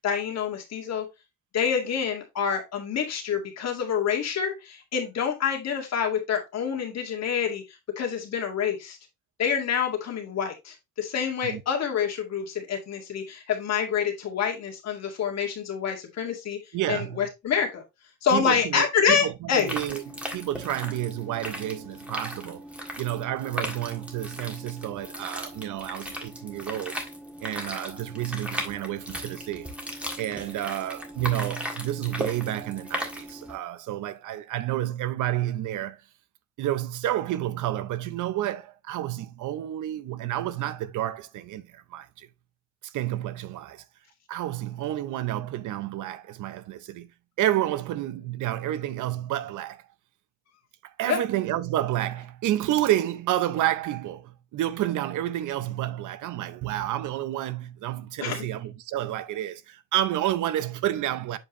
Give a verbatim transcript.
Taino, mestizo, they again are a mixture because of erasure and don't identify with their own indigeneity because it's been erased. They are now becoming white. The same way other racial groups and ethnicity have migrated to whiteness under the formations of white supremacy Yeah. in West America. So I'm People, like, people, after that, people try and hey, be people try and be as white adjacent as possible. You know, I remember going to San Francisco at, uh, you know, I was eighteen years old, and uh, just recently just ran away from Tennessee, and uh, you know, this is way back in the nineties. Uh, so like, I, I noticed everybody in there. There was several people of color, but you know what? I was the only one, and I was not the darkest thing in there, mind you, skin complexion wise. I was the only one that would put down black as my ethnicity. Everyone was putting down everything else but black. yep, Everything else but black, including other black people. They were putting down everything else but black. I'm like, wow, I'm the only one, 'cause I'm from Tennessee. I'm gonna tell it like it is. I'm the only one that's putting down black.